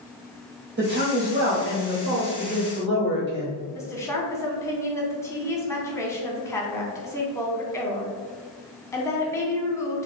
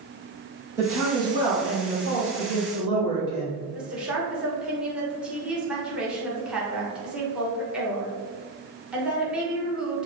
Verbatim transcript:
The tongue as well, and the pulse begins to lower again. Mister Sharp is of opinion that the tedious maturation of the cataract is a vulgar error, and that it may be removed